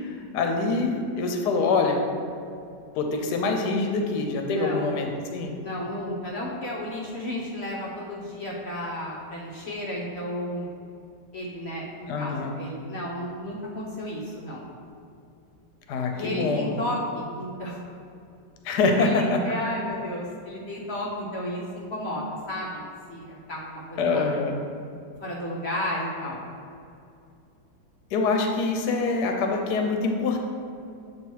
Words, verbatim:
ali e você falou, olha, vou ter que ser mais rígido aqui. Já teve algum Não. momento assim? Não, nunca. Não, porque o lixo a gente leva todo dia pra pra lixeira, então ele, né, no caso, Aham. ele não, nunca aconteceu isso, não. Ah, E que ele tem bom. toque, então ele ai meu Deus, ele tem toque, então ele se incomoda, sabe, se tá alguma coisa Aham. fora do lugar e tal. Eu acho que isso é acaba que é muito importante